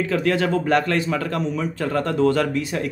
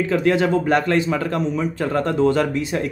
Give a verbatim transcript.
कर दिया जब वो ब्लैक लाइव्स मैटर का मूवमेंट चल रहा था दो हज़ार बीस या